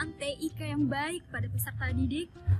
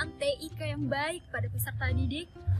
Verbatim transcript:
T I K yang baik pada peserta didik,